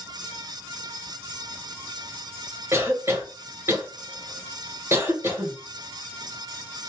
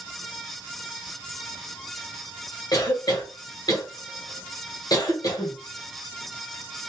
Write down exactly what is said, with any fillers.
(no speech)